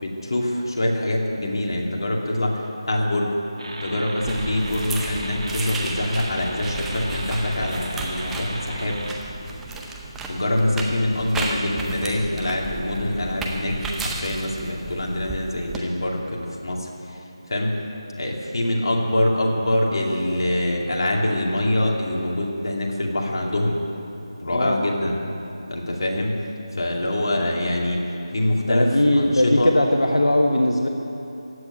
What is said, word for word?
بتشوف شوية حاجات جميلة، يعني تجارب تطلع أعلى برج، تجارب مثلا في برج مثلا إنك تقدر تتزحلق على إزاز شفاف وتتزحلق على عرض سحاب، تجرب مثلا في من أكبر من مدائن ألعاب ومدن ألعاب هناك، زي مثلا بتقول عندنا هنا زي دريم بارك في مصر، فاهم؟ في من أكبر أكبر الألعاب المية الموجودة هناك في البحر عندهم رائعة جدا، أنت فاهم؟ فاللي هو يعني في مختلف دي دي أنشطة كده هتبقى حلوة أوي بالنسبة لي.